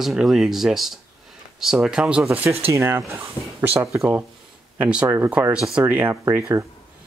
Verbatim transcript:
doesn't really exist. So it comes with a fifteen amp receptacle, and sorry, it requires a thirty amp breaker.